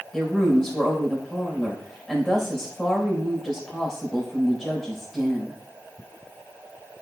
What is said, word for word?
Their rooms were over the parlor, and thus as far removed as possible from the judge's den.